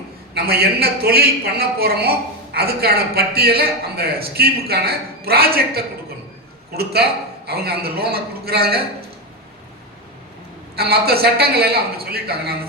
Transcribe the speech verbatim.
நம்ம என்ன தொழில் பண்ண போறோமோ அதுக்கான பட்டியலை அந்த ஸ்கீமுக்கான ப்ராஜெக்டை கொடுக்கணும். கொடுத்தா அவங்க அந்த லோனை கொடுக்குறாங்க. மற்ற சட்டங்கள் எல்லாம் அவங்க சொல்லிட்டாங்க.